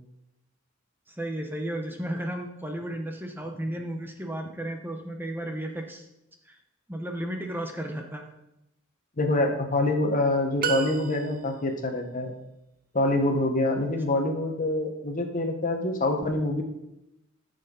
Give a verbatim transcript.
सही है, सही है। और जिसमें अगर हम Bollywood industry south Indian movies की बात करें तो उसमें कई बार वीएफएक्स मतलब लिमिट ही क्रॉस कर जाता है। देखो यार, हॉलीवुड जो टॉलीवुड है ना काफी अच्छा रहता है। टॉलीवुड हो गया, लेकिन बॉलीवुड मुझे तो ये लगता है जो साउथ वाली मूवी